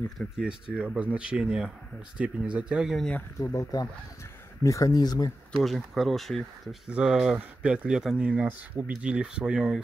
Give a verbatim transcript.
У них тут есть обозначение степени затягивания этого болта. Механизмы тоже хорошие. То есть за пять лет они нас убедили в своем